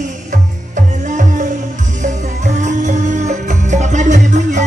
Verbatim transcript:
Bapak dua ribunya.